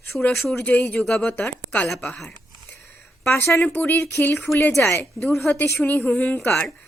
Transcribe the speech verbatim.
সুরসূর্যই যুগাবতার কালাপাহাড়। পাষাণপুরীর খিল খুলে যায়, দূর হতে শুনি হুহুঙ্কার,